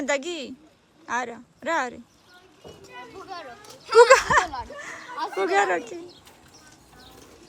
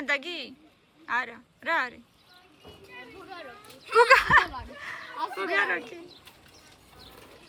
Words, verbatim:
Daqui. Ara, rare. Kuga. Kuga roki.